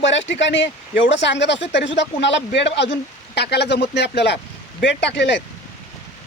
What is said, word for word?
बऱ्याच ठिकाणी एवढं सांगत असतो तरीसुद्धा कुणाला बेड अजून टाकायला जमत नाही. आपल्याला बेड टाकलेले आहेत.